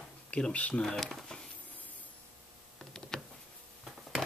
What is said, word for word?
Get them snug.